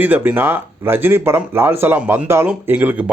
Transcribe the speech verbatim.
இது அப்படின்னா ரஜினி படம் லால் சலாம் வந்தாலும் எங்களுக்கு